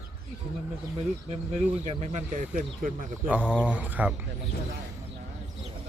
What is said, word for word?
มันไม่รู้ไม่รู้เหมือนกันไม่มั่นใจเพื่อนชวนมากับเพื่อนอ๋อครับ